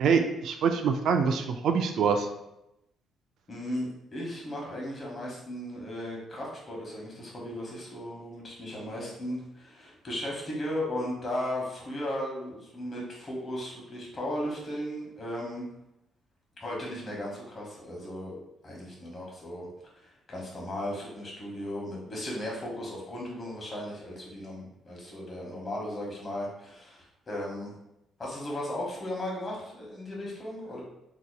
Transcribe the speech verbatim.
Hey, ich wollte dich mal fragen, was für Hobbys du hast. Hm, ich mache eigentlich am meisten äh, Kraftsport ist eigentlich das Hobby, was ich so, womit ich mich am meisten beschäftige. Und da früher so mit Fokus wirklich Powerlifting, ähm, heute nicht mehr ganz so krass. Also eigentlich nur noch so ganz normal Fitnessstudio mit bisschen mehr Fokus auf Grundübungen wahrscheinlich als so die Norm als so der Normalo, sag ich mal. Ähm, Hast du sowas auch früher mal gemacht in die Richtung? Oder?